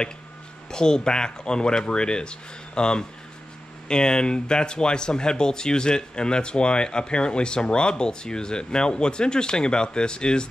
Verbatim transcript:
like pull back on whatever it is. Um, and that's why some head bolts use it, and that's why apparently some rod bolts use it. Now, what's interesting about this is